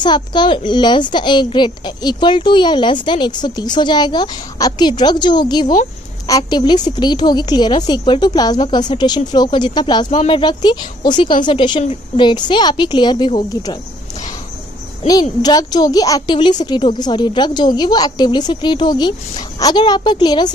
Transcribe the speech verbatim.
आपका less great equal to या less than एक सौ तीस हो जाएगा। आपकी ड्रग जो होगी वो एक्टिवली सिक्रीट होगी clearance equal to plasma concentration flow का, जितना प्लाज्मा में ड्रग थी उसी कंसंट्रेशन रेट से आपकी क्लियर भी होगी ड्रग। नहीं, ड्रग जो होगी एक्टिवली सिक्रीट होगी, सॉरी ड्रग जो होगी वो एक्टिवली सिक्रीट होगी। अगर आपका क्लियरेंस